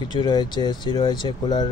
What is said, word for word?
কিছু রয়েছে, এসি রয়েছে, কুলার